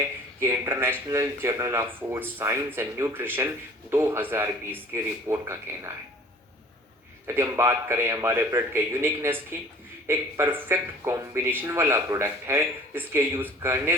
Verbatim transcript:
कि international journal of food science and nutrition दो हज़ार बीस की रिपोर्ट का कहना है। यदि हम बात करें हमारे प्रोडक्ट के यूनिकनेस की, एक परफेक्ट कॉम्बिनेशन वाला प्रोडक्ट है जिसके यूज करने